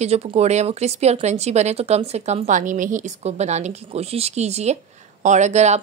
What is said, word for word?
कि जो पकोड़े हैं वो क्रिस्पी और क्रंची बने तो कम से कम पानी में ही इसको बनाने की कोशिश कीजिए। और अगर आप